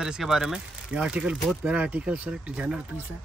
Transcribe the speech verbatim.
इसके बारे में। ये आर्टिकल बहुत प्यारा आर्टिकल सर, डिजाइनर पीस है।